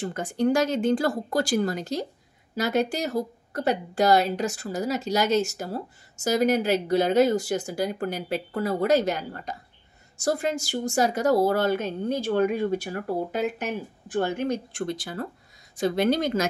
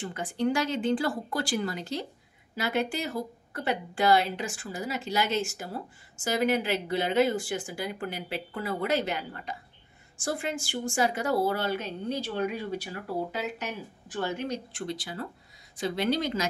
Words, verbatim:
జుమ్కాస్. ఇందాక దీంట్లో హుక్ వచ్చింది మనకి. నాకైతే హుక్ పెద్ద ఇంట్రెస్ట్ ఉండదు, నాకు ఇలాగే ఇష్టము. సో ఇవి నేను రెగ్యులర్గా యూస్ చేస్తుంటాను. ఇప్పుడు నేను పెట్టుకున్నవి కూడా ఇవే అనమాట. సో ఫ్రెండ్స్ చూసారు కదా ఓవరాల్గా ఎన్ని జ్యువెలరీ చూపించాను, టోటల్ టెన్ జ్యువెలరీ మీకు చూపించాను. సో ఇవన్నీ మీకు